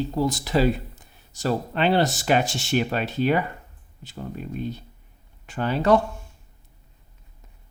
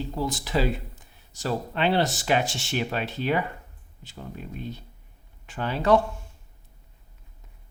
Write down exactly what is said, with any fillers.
equals two. So I'm going to sketch a shape out here. It's going to be a wee triangle.